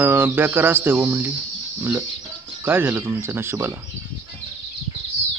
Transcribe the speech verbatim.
बेकार असते हो म्हणली. म्हणलं काय झालं तुमच्या नशिबाला.